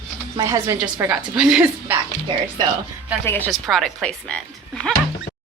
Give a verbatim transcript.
My husband just forgot to put this back here, so I don't think it's just product placement.